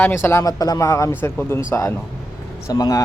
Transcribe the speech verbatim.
Maraming salamat pala mga kamister ko dun sa ano, sa mga